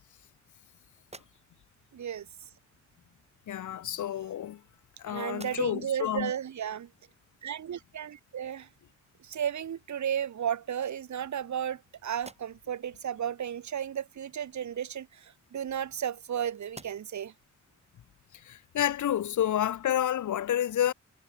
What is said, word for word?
Yes. Yeah, so And uh, the true. dangerous, So uh, yeah. And we can say saving today water is not about our comfort, it's about ensuring the future generation do not suffer, we can say. yeah, true. So after all, water is a